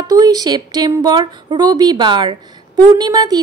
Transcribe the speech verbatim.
সাতই সেপ্টেম্বর রবিবার। পূর্ণিমা